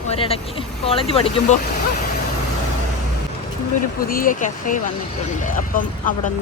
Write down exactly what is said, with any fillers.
ഒരിടയ്ക്ക് college പഠിക്കുമ്പോൾ ഇവിടെ ഒരു പുതിയ കഫേ വന്നിട്ടുണ്ട്. അപ്പം അവിടെ